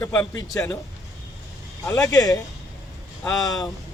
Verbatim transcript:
పంపించాను. అలాగే